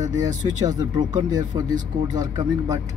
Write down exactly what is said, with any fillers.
Their switch has broken, therefore these codes are coming, but